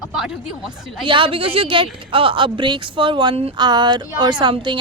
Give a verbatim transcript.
a part of the hostel. I yeah, because you get uh, uh, breaks for one hour yeah, or yeah. something.